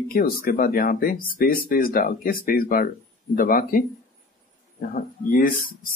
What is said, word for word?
ठीक है, उसके बाद यहाँ पे स्पेस स्पेस डाल के स्पेस बार दबा के यहाँ ये